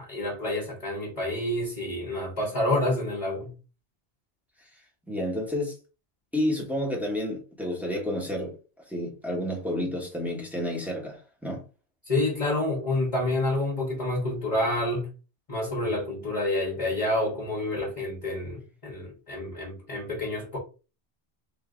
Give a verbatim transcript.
ir a playas acá en mi país y nada, pasar horas en el agua. Y entonces, y supongo que también te gustaría conocer así algunos pueblitos también que estén ahí cerca, ¿no? Sí, claro, un, un- también algo un poquito más cultural, más sobre la cultura de, ahí- de allá o cómo vive la gente en, en, en, en- en pequeños pueblos.